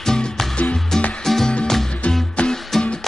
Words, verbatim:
(no speech)